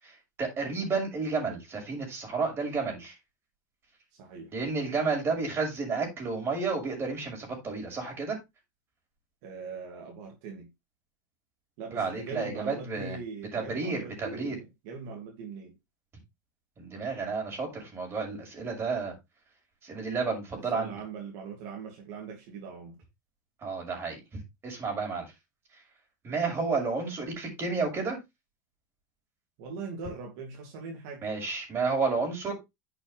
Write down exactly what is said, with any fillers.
تقريبا الجمل، سفينة الصحراء ده الجمل، صحيح. لأن الجمل ده بيخزن أكل ومية وبيقدر يمشي مسافات طويلة، صح كده؟ آه أبهرتني. لا بس انت عليك، جايب لا إجابات المعلومات ب... دي انت جايب بتبرير المعلومات دي بتبرير منين؟ جايب المعلومات دي منين؟ من دماغي. أنا أنا شاطر في موضوع الأسئلة ده، الأسئلة دي اللعبة المفضلة الأسئلة عندي. العامة، المعلومات العامة شكلها عندك شديدة يا عمر. اه ده حقيقي. اسمع بقى يا معلم، ما هو العنصر ليك في الكيمياء وكده؟ والله نجرب، مش خسرين حاجة. ماشي، ما هو العنصر